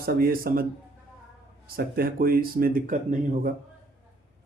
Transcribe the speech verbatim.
सब ये समझ सकते हैं, कोई इसमें दिक्कत नहीं होगा।